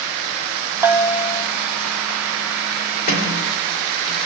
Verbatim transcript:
(no speech)